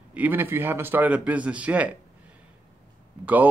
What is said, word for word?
Even if you haven't started a business yet, go